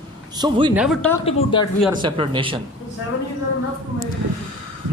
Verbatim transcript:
So we never talked about that we are a separate nation. So seven years are enough to make a nation.